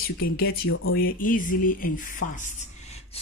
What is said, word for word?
You can get your oil easily and fast.